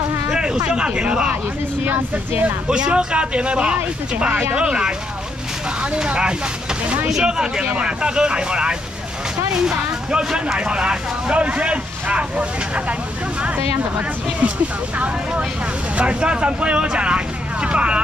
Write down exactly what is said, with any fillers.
有小家庭的吧？也是需要时间啦。有小家庭的吧？一百多来。来，有小家庭的吧？大哥来，我来。小琳达。小千来，我来。小千来。这样怎么挤？来，三三杯我下来，一百啦。